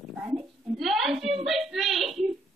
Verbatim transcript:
That seems like me.